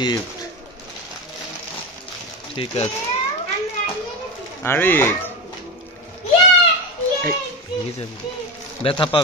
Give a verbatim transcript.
gift ঠিক আছে আরে ভেঙে যাবে ব্যথা পাবে